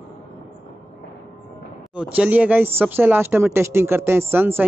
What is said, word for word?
तो चलिए गाइस सबसे लास्ट में टेस्टिंग करते हैं सनशाइन